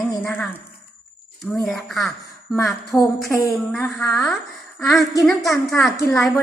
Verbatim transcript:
นี่นะคะนี่แหละค่ะหมากโทงเทงนะคะอ่ะกินน้ำกันค่ะกินไลฟ์